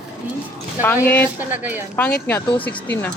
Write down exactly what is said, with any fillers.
Hmm? Pangit. Talaga yan. Pangit nga, two sixteen na.